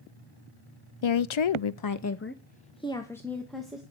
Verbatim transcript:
Very true, replied Edward. He offers me the post of